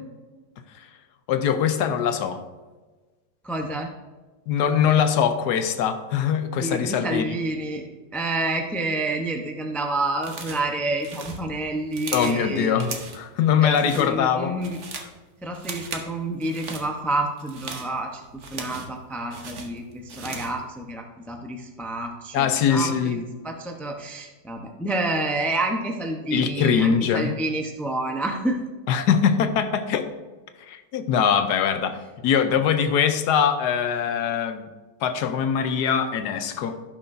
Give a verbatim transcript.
Oddio, questa non la so. Cosa? Non, non la so questa, questa di Di, di Salvini. Salvini, eh, che niente, che andava a suonare i campanelli Oh mio Dio, e non me la c'era stato un, ricordavo. un- c'era stato un video che aveva fatto dove aveva circoscrinato a casa di questo ragazzo che era accusato di Ah spaccio, sì, ah, sì, sì, spacciato, vabbè, eh, e anche il Salvini, anche cringe. Salvini suona. No, vabbè, guarda, io dopo di questa eh, faccio come Maria ed esco.